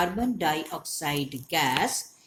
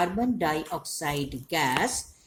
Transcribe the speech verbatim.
carbon dioxide gas